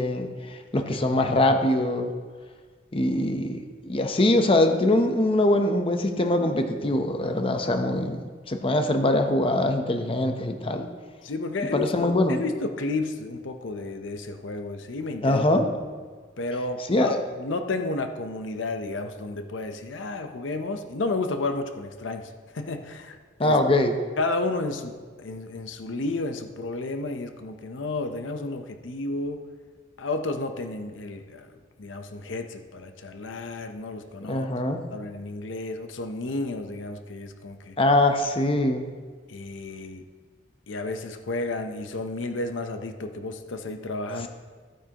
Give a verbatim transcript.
los que son más rápidos y, y así, o sea, tiene un, una buen, un buen sistema competitivo, ¿verdad? O sea, muy, se pueden hacer varias jugadas inteligentes y tal. Sí, porque me parece muy bueno. He visto clips un poco de, de ese juego, sí, me interesa. Ajá. Pero sí, no tengo una comunidad, digamos, donde pueda decir, ah, juguemos. No me gusta jugar mucho con extraños. Ah, ok. Cada uno en su, en, en su lío, en su problema, y es como que no, tengamos un objetivo. A otros no tienen, el, digamos, un headset para charlar, no los conozco, hablan en inglés. Otros son niños, digamos, que es como que... Ah, sí. Y, y a veces juegan y son mil veces más adictos que vos estás ahí trabajando.